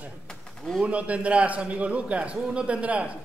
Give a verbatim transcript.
Uno tendrás, amigo Lucas, uno tendrás.